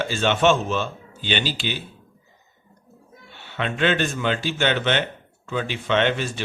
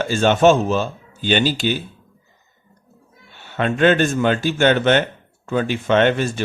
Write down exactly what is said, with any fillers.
इजाफा हुआ, यानी कि hundred is multiplied by twenty five is